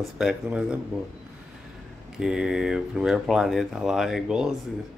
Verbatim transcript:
aspecto, mas é boa. Que o primeiro planeta lá é igualzinho.